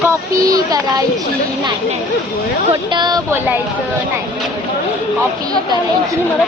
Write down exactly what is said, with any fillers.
Copy करायची नाही, खोटं बोलायचं नाही, कॉपी करायची नाही.